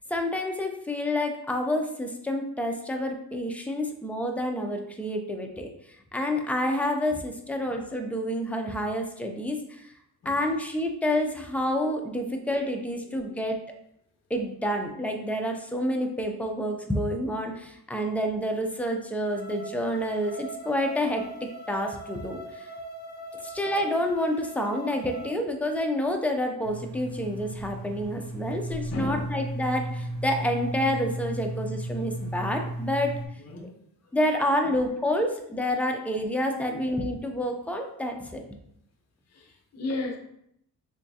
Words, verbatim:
Sometimes I feel like our system tests our patience more than our creativity. And I have a sister also doing her higher studies, and she tells how difficult it is to get it done. Like there are so many paperworks going on, and then the researchers, the journals, it's quite a hectic task to do. Still, I don't want to sound negative because I know there are positive changes happening as well. So it's not like that the entire research ecosystem is bad, but there are loopholes, there are areas that we need to work on. That's it. Yes,